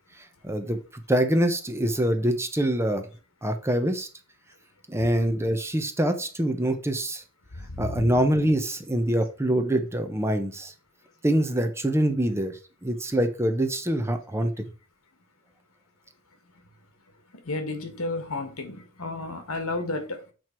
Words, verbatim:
Uh, the protagonist is a digital uh, archivist, and uh, she starts to notice uh, anomalies in the uploaded uh, minds, things that shouldn't be there. It's like a digital ha- haunting. A digital haunting. Uh, I love that.